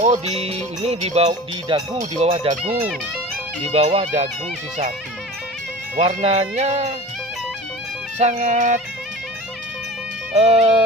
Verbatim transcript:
Oh, di ini di bawah di dagu, di bawah dagu. Di bawah dagu si sapi. Warnanya sangat uh,